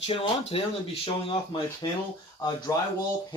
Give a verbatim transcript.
Channel on. Today I'm going to be showing off my panel uh, drywall